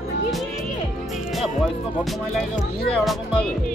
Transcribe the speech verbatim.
বয়স্ক ভদ্রমহিলা নিয়ে যায় ওরকম ভাবে।